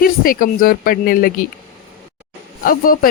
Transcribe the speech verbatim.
फिर से कमज़ोर पड़ने लगी। अब वो